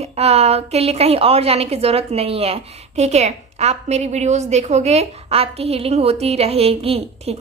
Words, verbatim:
के लिए कहीं और जाने की ज़रूरत नहीं है। ठीक है, आप मेरी वीडियोस देखोगे, आपकी हीलिंग होती रहेगी। ठीक